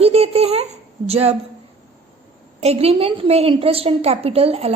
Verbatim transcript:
देते हैं जब एग्रीमेंट में इंटरेस्ट एंड कैपिटल